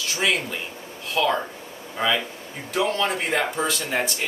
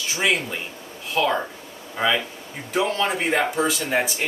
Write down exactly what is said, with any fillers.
extremely hard. All right? You don't want to be that person that's in